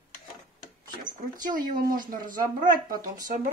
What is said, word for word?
Все, вкрутил его, можно разобрать, потом собрать.